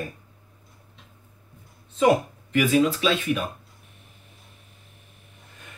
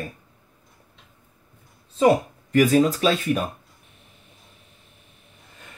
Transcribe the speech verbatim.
So, wir sehen uns gleich wieder.